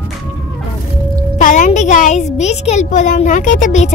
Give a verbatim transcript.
పదండి గాయ్స్, బీచ్కి వెళ్ళిపోదాం. నాకైతే బీచ్